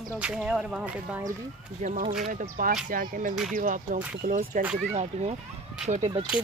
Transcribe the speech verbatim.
लोगों पे है और वहाँ पे बाहर भी जमा हुए हैं। तो पास जाके मैं वीडियो आप लोगों को क्लोज करके दिखाती हूँ। छोटे बच्चे